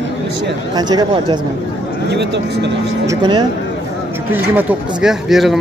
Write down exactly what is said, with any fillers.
Qanchaga bor jazman? yigirma to'qqiz ga. Jukuni jupi yigirma to'qqiz ga berilmoqda.